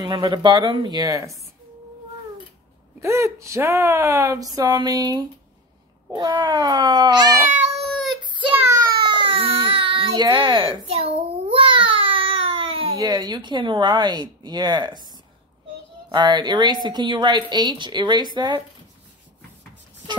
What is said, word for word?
Remember the bottom? Yes. Good job, Somi. Wow. Outside. Yes. Yeah, you can write. Yes. All right, erase it. Can you write H? Erase that.